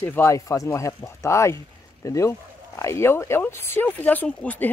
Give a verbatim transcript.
Você vai fazendo uma reportagem, entendeu? Aí eu, eu se eu fizesse um curso de